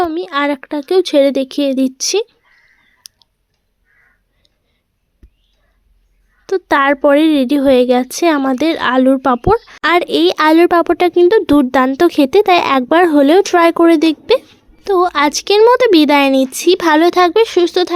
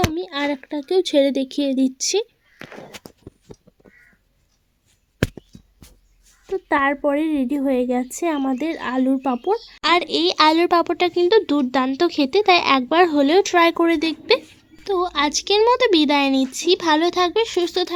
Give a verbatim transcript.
আমি আর একটাকেও ছেড়ে দেখিয়ে দিচ্ছি। তো তারপরে রেডি হয়ে গেছে আমাদের আলুর পাঁপড়। আর এই আলুর পাঁপড়টা কিন্তু দুর্দান্ত খেতে, তাই একবার হলেও ট্রাই করে দেখবে। তো আজকের মতো বিদায় নিচ্ছি, ভালো থাকবে, সুস্থ থাকবে।